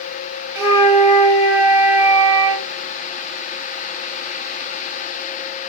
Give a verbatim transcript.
(no speech)